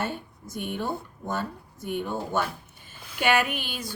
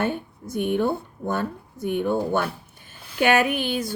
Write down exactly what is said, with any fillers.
zero one zero one. Carry is